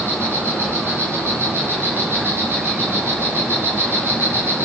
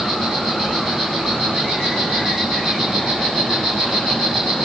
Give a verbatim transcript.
(no speech)